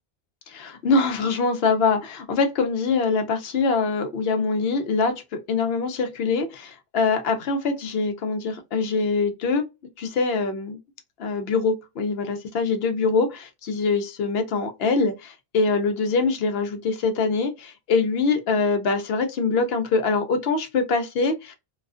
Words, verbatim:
Non, franchement, ça va. En fait, comme dit, heu, la partie, heu, où il y a mon lit, là, tu peux énormément circuler. Heu, après, en fait, j'ai comment dire? Heu, j'ai deux, tu sais, hem, heu, bureaux. Oui, voilà, c'est ça, j'ai deux bureaux qui, heu, se mettent en L et heu, le deuxième, je l'ai rajouté cette année et lui, heu, bah, c'est vrai qu'il me bloque un peu. Alors autant je peux passer,